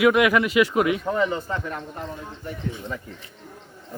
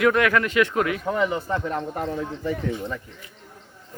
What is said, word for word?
ভিডিওটা এখানে শেষ করি। সবাই লস না করে আমাকে তো আরো অনেক দূর যাইতে হবে নাকি?